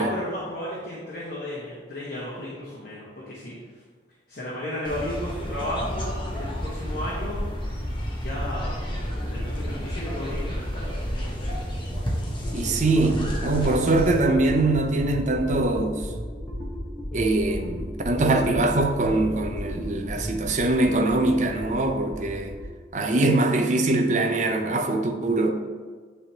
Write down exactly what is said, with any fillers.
Però lo más probable es que en tres lo den, en tres y a lo mejor incluso menos, porque si se María revalidó su trabajo en el próximo año, ya y sí, no, por suerte también no tienen tantos eh, tantos altibajos con, con el, la situación económica, ¿no? Porque ahí es más difícil planear a futuro.